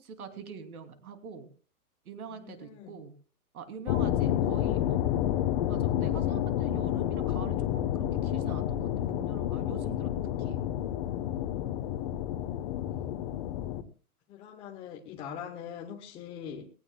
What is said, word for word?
가 되게 유명하고 유명할 때도 음. 있고 아 유명하지 거의 어 맞아 내가 생각할 때 여름이랑 가을이 좀 그렇게 길진 않았던 것 같아 봄, 여름, 가을 요즘 들어는 특히 음. 그러면은 이 나라는 혹시